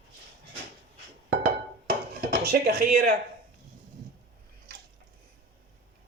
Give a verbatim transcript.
وش هيك أخيرا